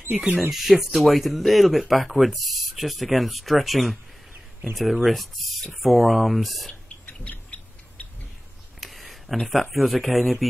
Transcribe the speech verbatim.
You can then shift the weight a little bit backwards, just again stretching into the wrists, forearms. And if that feels okay, maybe